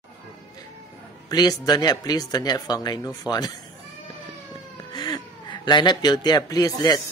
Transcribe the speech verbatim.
please donate please donate for ไงนูฟอนไลน์นัดเปียวเตี้ย please let's